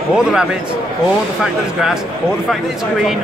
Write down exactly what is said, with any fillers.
or the rabbits, or the fact that there's grass, or the fact that it's green,